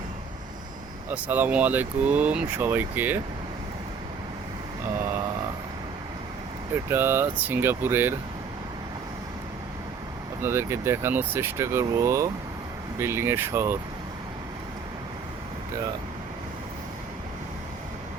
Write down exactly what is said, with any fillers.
আসসালামু আলাইকুম সবাইকে। এটা সিঙ্গাপুরের, আপনাদেরকে দেখানোর চেষ্টা করব বিল্ডিংয়ের শহর। এটা